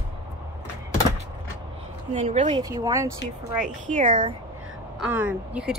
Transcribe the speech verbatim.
And then really if you wanted to for right here, um, you could